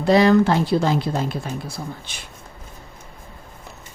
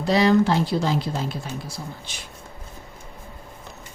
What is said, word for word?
them. Thank you, thank you, thank you, thank you so much.